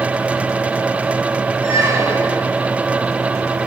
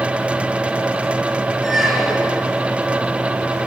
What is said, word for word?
(no speech)